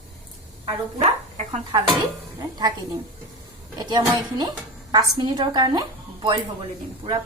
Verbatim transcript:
আৰু পুৰা এখন থালি ঢাকি দিম। এতিয়া মই এইখিনি পাঁচ মিনিটৰ কাৰণে বইল হ'বলৈ দিম। পুৰা